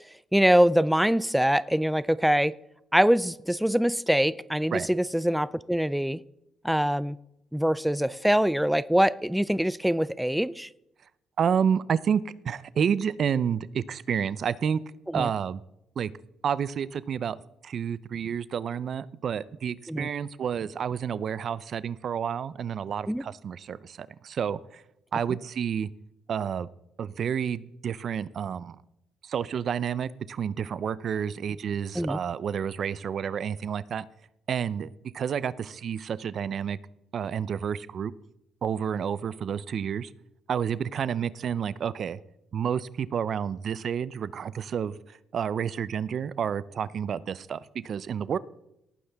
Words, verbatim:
you know, the mindset and you're like, "Okay, I was this was a mistake. I need to Right. see this as an opportunity, um, versus a failure." Like, what do you think it just came with age? Um, I think age and experience. I think, Mhm, uh, like, obviously it took me about two, three years to learn that, but the mhm, experience was I was in a warehouse setting for a while and then a lot of mhm, customer service settings. So I okay, would see uh, a very different um, social dynamic between different workers, ages, mhm, uh, whether it was race or whatever, anything like that. And because I got to see such a dynamic uh, and diverse group over and over for those two years, I was able to kind of mix in like, okay, most people around this age, regardless of uh, race or gender, are talking about this stuff because in the work